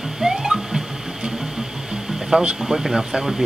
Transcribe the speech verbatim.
If I was quick enough, that would be